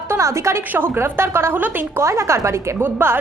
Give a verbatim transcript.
প্রাক্তন আধিকারিক সহ গ্রেফতার করা হলো তিন কয়লা কারবারিকে। বুধবার